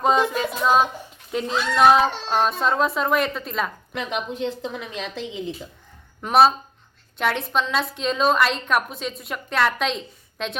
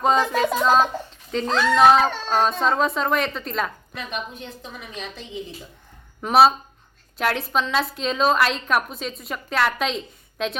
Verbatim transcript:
कस वेचणं ते निरणं सर्व सर्व येतं तिला. कापूस असतं म्हणा मी आताही गेली तर मग चाळीस पन्नास किलो आई कापूस वेचू शकते आताही. त्याच्या